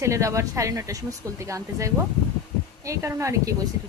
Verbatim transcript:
ছেলেরা আবার সাড়ে নটার সময় স্কুল থেকে আনতে যাইবো, এই কারণে আর কি বসে